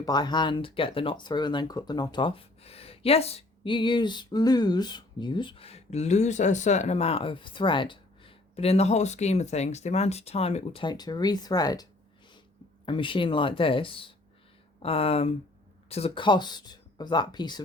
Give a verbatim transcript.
by hand, get the knot through and then cut the knot off. Yes, you use lose use lose a certain amount of thread, but in the whole scheme of things, the amount of time it will take to rethread a machine like this um, to the cost of that piece of